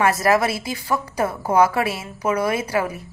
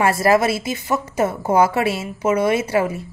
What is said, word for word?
माजरावरी ती फक्त घोवा कडेन पळयत रावली.